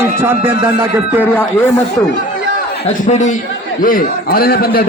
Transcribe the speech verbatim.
champion ತಂಡ gift area A ಮತ್ತು H B D A ಆರನೇ ಪಂದ್ಯ